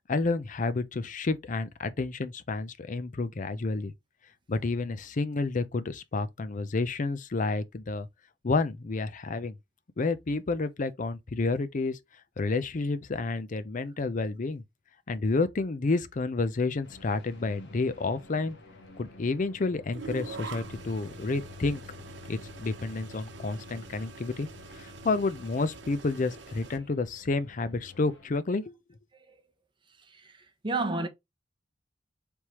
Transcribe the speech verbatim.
allowing habits to shift and attention spans to improve gradually. But even a single day could spark conversations like the one we are having, where people reflect on priorities, relationships, and their mental well being. And do you think these conversations started by a day offline could eventually encourage society to rethink its dependence on constant connectivity? Or would most people just return to the same habits too quickly? Yeah, hon-